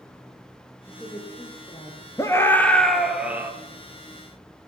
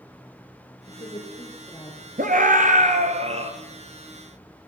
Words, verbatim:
Tudo registrado.